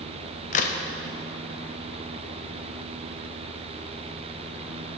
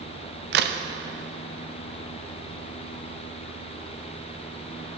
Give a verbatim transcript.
(no speech)